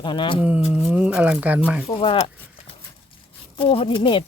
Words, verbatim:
นะอืมอลังการมากเพราะว่าปูพอดีเมต